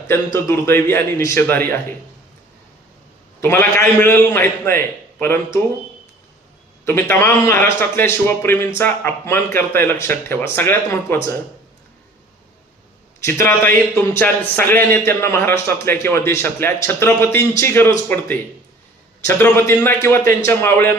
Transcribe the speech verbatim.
अत्यंत दुर्दैवी आणि निषेधारी आहे. तुम्हाला काय मिळेल माहित नाही, परंतु तुम्ही तमाम महाराष्ट्रातल्या शिवप्रेमींचा अपमान करताय, लक्षात ठेवा. सगळ्यात महत्वाचं, चित्राताई, तुमच्या सगळ्या नेत्यांना महाराष्ट्रातल्या किंवा देशातल्या छत्रपतींची गरज पडते. छत्रपतींना किंवा त्यांच्या मावळ्यांना